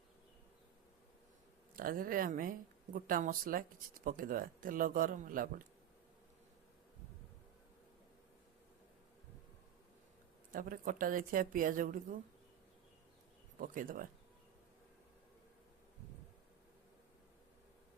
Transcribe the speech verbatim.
ताधरे आमे गोटा मसला किछि पकेदवा तेल गरम होला पड़े तापर कटा जाइथिया पियाज गुडी को पकेदवा